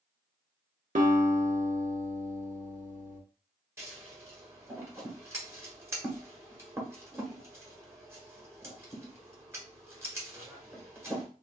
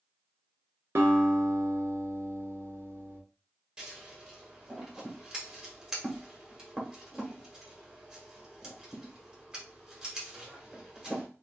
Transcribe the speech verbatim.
(no speech)